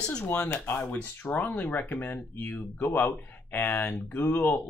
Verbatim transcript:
This is one that I would strongly recommend you go out and Google